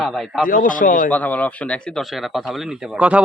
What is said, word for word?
হ্যাঁ ভাই, তারপর অবশ্যই কথা বলার অপশন রাখছি, দর্শকরা কথা বলে নিতে পারবে। কথা